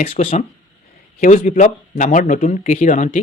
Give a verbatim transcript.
next question, সেউজ বিপ্লৱ নামৰ নতুন কৃষি ৰণনীতি